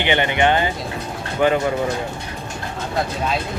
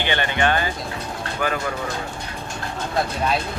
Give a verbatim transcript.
गेला नाही काय? बरोबर बरोबर. आता ते राहिले